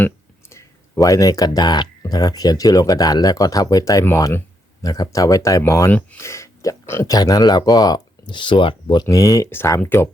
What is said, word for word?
ไว้ในกระดาษนะครับเขียนชื่อลงกระดาษแล้วก็ทับไว้ใต้หมอนนะครับทับไว้ใต้หมอนจากนั้นเราก็สวดบทนี้สามจบ